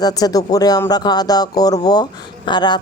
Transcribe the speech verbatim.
যাচ্ছে দুপুরে আমরা খাওয়া দাওয়া করব আর